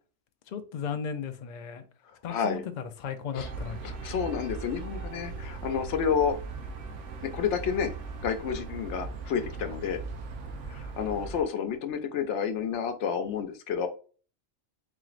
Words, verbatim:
ちょっと残念ですね。ふたつはい。持ってたら最高だったのに。そうなんです。日本がね、あの、それを、ね、これだけね、外国人が増えてきたので、あの、そろそろ認めてくれたらいいのになとは思うんですけど、